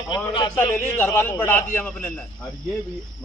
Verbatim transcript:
आवश्यकता ले ली, घर वाले बढ़ा दिया हम अपने ने। और ये भी